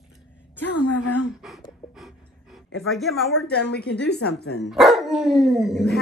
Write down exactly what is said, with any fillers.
Tell him, Roro. If I get my work done, we can do something. You